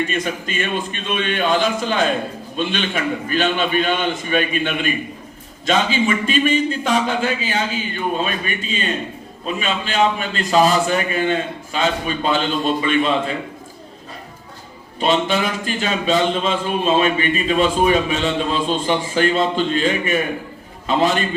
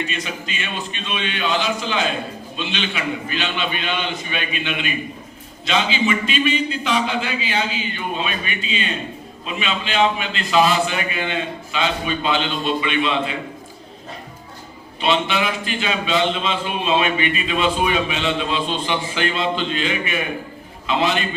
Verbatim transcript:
शक्ति है उसकी जो ये आदर्शला है बुंदेलखंड वीरांगना वीरांगना शिवाय की नगरी, जहाँ की मिट्टी में इतनी ताकत है कि यहाँ की जो हमारी बेटी हैं उनमें अपने आप में इतनी साहस है कि शायद कोई पाले तो बहुत बड़ी बात है। तो अंतर्राष्ट्रीय चाहे बाल दिवस हो, हमारी बेटी दिवस हो या महिला दिवस हो, सब सही बात तो ये है कि हमारी